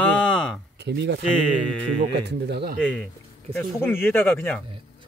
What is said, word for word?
아. 개미가 다니는 예, 예, 굴곡 같은 데다가 예, 예. 소금 위에다가 그냥 예.